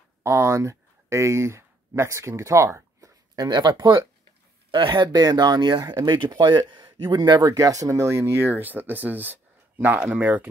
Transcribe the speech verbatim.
on a Mexican guitar. And if I put a headband on you and made you play it, you would never guess in a million years that this is not an American